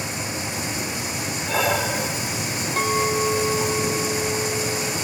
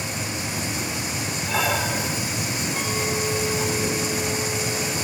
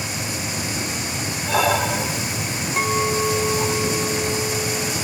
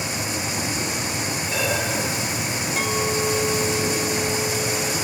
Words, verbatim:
(no speech)